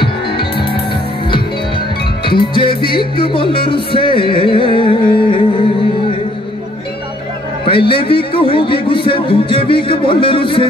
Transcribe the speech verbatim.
तुझे week bowler से पहले वीक होगी गुस्से, तुझे वीक बोलर से